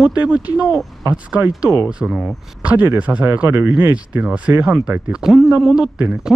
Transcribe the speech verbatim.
表向きの扱いとその影でささやかれるイメージっていうのは正反対っていう、こんなものってね、こ